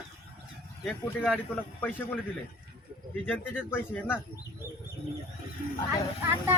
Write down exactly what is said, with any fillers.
एक कोटी गाडी तुला पैसे कोणी दिले? ते जनतेचेच पैसे आहेत ना.